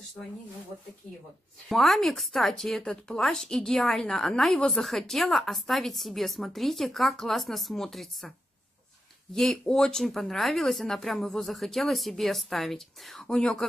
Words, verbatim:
что они, ну, вот такие вот. Маме, кстати, этот плащ идеально. Она его захотела оставить себе. Смотрите, как классно смотрится. Ей очень понравилось. Она прям его захотела себе оставить. У нее как